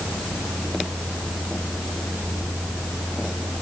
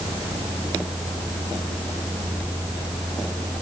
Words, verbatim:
(no speech)